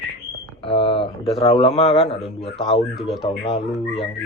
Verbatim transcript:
uh, udah terlalu lama kan, ada yang dua tahun tiga tahun lalu yang